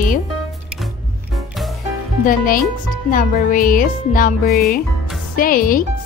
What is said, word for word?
The next number is number six.